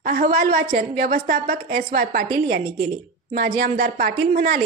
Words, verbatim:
अहवाल वाचन व्यवस्थापक एस वाय पाटील यांनी केले. माजी आमदार पाटील म्हणाले,